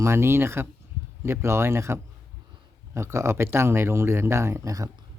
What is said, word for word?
มานี้นะครับเรียบร้อยนะครับแล้วก็เอาไปตั้งในโรงเรือนได้นะครับ